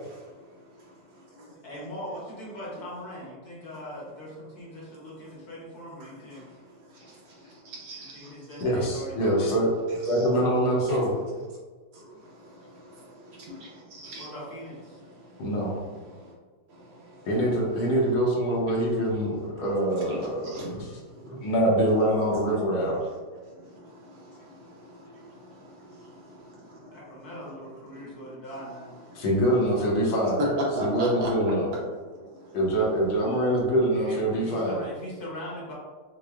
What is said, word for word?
Hey, Mark, what you think about John Moran? You think uh, there's some teams that should look into trading for him, or you think, you think his best yes, yes, sir. Sacramento, Minnesota. What about Phoenix? No. He need to he need to go somewhere where he can uh, not be around all the river out. If he's good enough, he'll be fine. If he wasn't good enough, if John, if John Moran is good enough, he'll be fine. If he's surrounded by